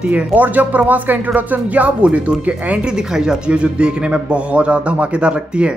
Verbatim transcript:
है। और जब प्रभास का इंट्रोडक्शन या बोले तो उनके एंट्री दिखाई जाती है जो देखने में बहुत ज्यादा धमाकेदार लगती है।